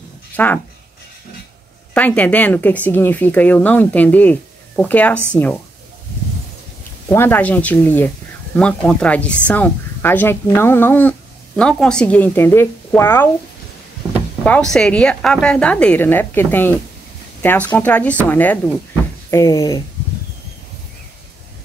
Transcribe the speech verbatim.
sabe? Tá entendendo o que que significa eu não entender? Porque é assim, ó. Quando a gente lia uma contradição, a gente não, não, não conseguia entender qual, qual seria a verdadeira, né? Porque tem, tem as contradições, né? Do... É,